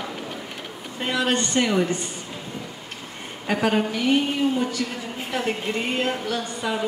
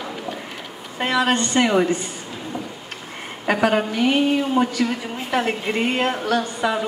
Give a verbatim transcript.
Senhoras e senhores, é para mim um motivo de muita alegria lançar o